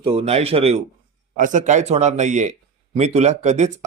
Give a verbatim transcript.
तो नाही शरयू, असं काहीच होणार नाहीये. मी तुला कधीच